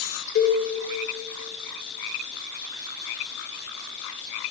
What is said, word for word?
(no speech)